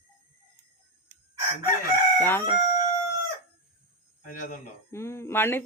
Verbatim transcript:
മണ്ണി